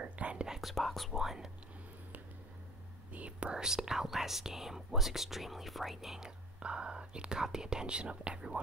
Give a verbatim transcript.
and Xbox One. The first Outlast game was extremely frightening. Uh, it caught the attention of everyone